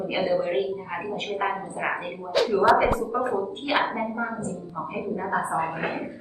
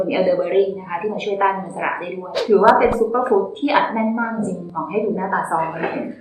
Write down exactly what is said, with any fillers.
มีเอลเดอร์เบอรี่นะคะที่มาช่วยต้านอนุมูลอิสระได้ด้วยถือว่าเป็นซุปเปอร์ฟู้ดที่อัดแน่นมากจริงลองให้ดูหน้าตาซองกันเลย